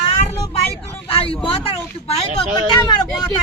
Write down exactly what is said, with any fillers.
కార్లు బైకులు పోతారు బైక్ ఒక్కటే మరి పోతాయి.